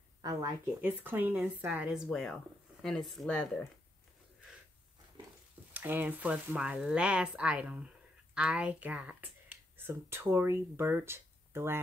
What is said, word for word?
I like it. It's clean inside as well. And it's leather. And for my last item, I got some Tory Burch glass.